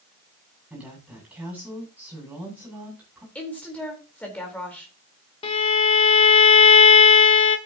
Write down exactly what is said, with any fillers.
And at that castle, Sir Launcelot... Instanter, said Gavroche.